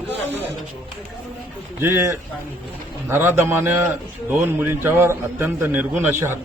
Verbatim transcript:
जे नराधमाने दोन मुलींच्यावर अत्यंत निर्गुण अशी हत्या